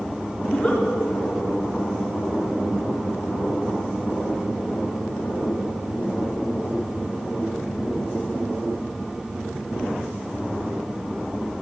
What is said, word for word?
(no speech)